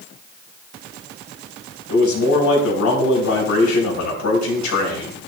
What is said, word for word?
It was more like the rumble and vibration of an approaching train.